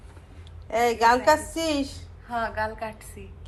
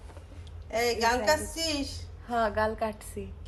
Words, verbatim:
এই গাল কাটছিস? হ্যাঁ গাল কাটছি।